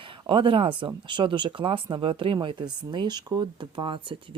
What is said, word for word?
Одразу, що дуже класно, ви отримуєте знижку двадцять